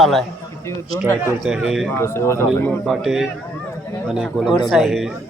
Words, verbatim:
स्ट्रायकरचे आहे अनिल बाटे आणि गोलंदाज आहे